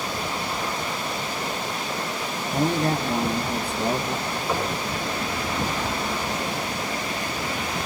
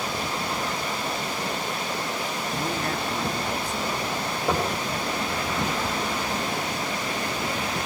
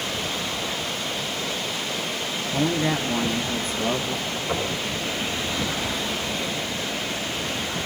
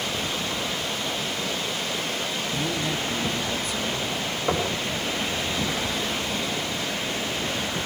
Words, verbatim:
Only that one.